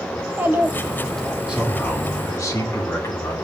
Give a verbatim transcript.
Somehow, I seem to recognize